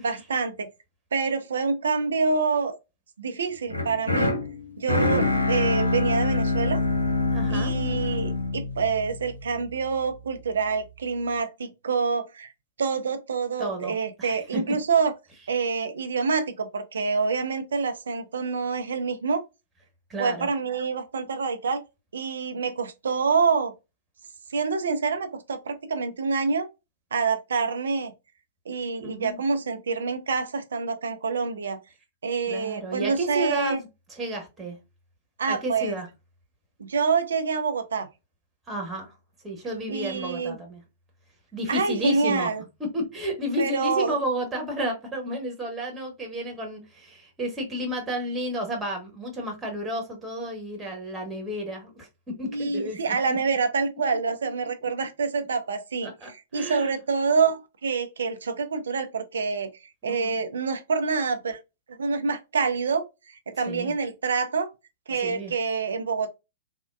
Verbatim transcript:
bastante, pero fue un cambio difícil para mí. Yo eh, venía de Venezuela Ajá. y, y pues el cambio cultural, climático, todo, todo, Todo. este, incluso eh, idiomático, porque obviamente el acento no es el mismo, fue para Claro. mí bastante radical y me costó, siendo sincera, me costó prácticamente un año adaptarme y, y ya Ujú. como sentirme en casa estando acá en Colombia. Eh, Claro. Pues ¿Y a no qué ciudad sé, llegaste? ¿A ah, qué pues ciudad? yo llegué a Bogotá Ajá. Sí, yo vivía en Bogotá y, también. ay, Dificilísimo. genial, Dificilísimo pero Bogotá para, para un venezolano que viene con ese clima tan lindo, o sea, va mucho más caluroso todo, y ir a la nevera, que le y sí, a la decimos. nevera tal cual, o sea, me recordaste esa etapa, sí. Y sobre todo que, que el choque cultural, porque Ujú. eh, no es por nada, pero uno es más cálido eh, también en Sí, el trato que, sí. que en Bogotá.